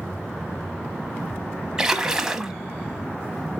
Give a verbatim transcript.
(no speech)